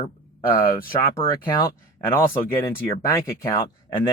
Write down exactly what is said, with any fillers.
uh, shopper account and also get into your bank account and then